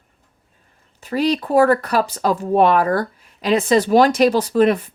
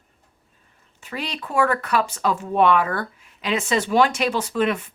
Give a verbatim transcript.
three quarter cups of water, and it says one tablespoon of